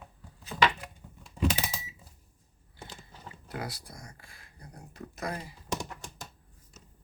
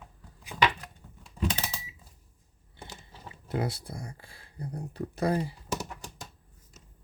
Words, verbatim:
Teraz tak, jeden tutaj.